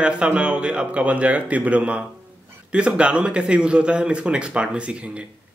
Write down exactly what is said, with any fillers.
आप सब लगाओगे आपका बन जाएगा तीव्रमा। तो ये सब गानों में कैसे यूज होता है हम इसको नेक्स्ट पार्ट में सीखेंगे।